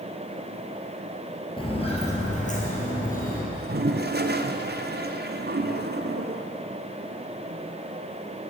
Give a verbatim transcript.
(no speech)